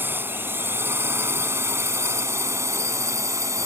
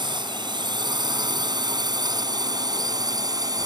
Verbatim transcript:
(no speech)